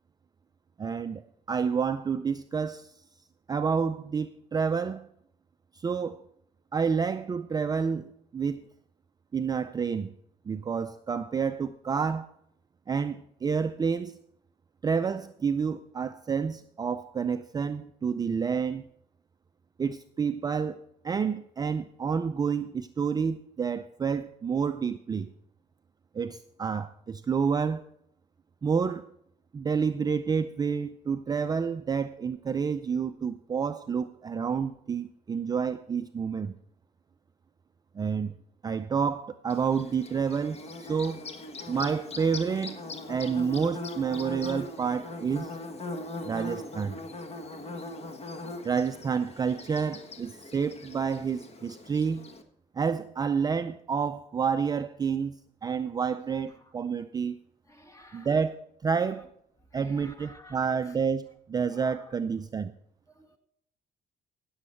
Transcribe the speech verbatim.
and I want to discuss about the travel. So I like to travel with in a train because compared to car and airplanes, travels give you a sense of connection to the land, its people, and an ongoing story that felt more deeply. It's a slower, more deliberate way to travel that encourage you to pause, look around, the enjoy each moment. And I talked about the travel. So my favorite and most memorable part is Rajasthan. Rajasthan culture is shaped by his history as a land of warrior kings and vibrant community that thrived amid hardest desert conditions.